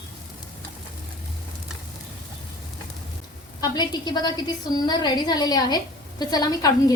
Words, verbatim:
आपले टिक्की बघा किती सुंदर रेडी झालेले आहे. तर चला मी काढून घेते.